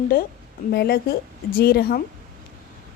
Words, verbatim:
மிளகு, ஜீரகம்,